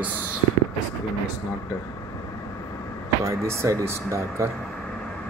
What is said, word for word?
this the screen is not uh, so this side is darker.